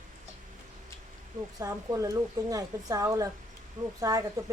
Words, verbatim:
ลูกสามคนแล้วลูกเป็นใหญ่เป็นสาวแล้วลูกชายก็จะ